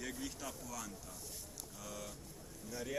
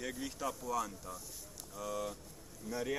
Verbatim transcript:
Jak ta poanta. Uh,